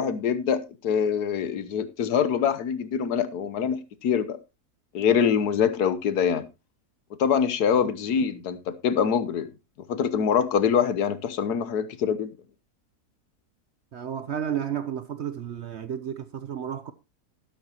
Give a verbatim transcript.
الواحد بيبدأ ت- تظهر له بقى حاجات كتير وملا- وملامح كتير بقى غير المذاكرة وكده يعني. وطبعا الشقاوة بتزيد، ده انت بتبقى مجرم، وفترة المراهقة دي الواحد يعني بتحصل منه حاجات كتيرة جدا. هو فعلا احنا كنا فترة الإعداد دي كانت فترة مراهقة،